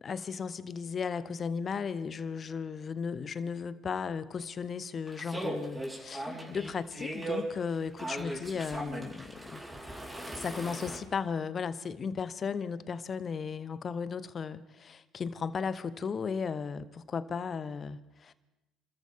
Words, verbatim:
assez sensibilisée à la cause animale et je je veux ne je ne veux pas, heu, cautionner ce genre So, de welche Fragen de liegen pratique dir donc heu, écoute, je me alle dis, zusammen? hem, ça commence aussi par, heu, voilà, c'est une personne, une autre personne et encore une autre, heu, qui ne prend pas la photo et heu, pourquoi pas, heu